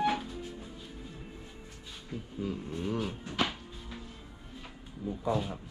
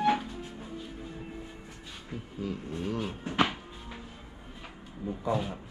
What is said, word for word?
หมูกล้องครับ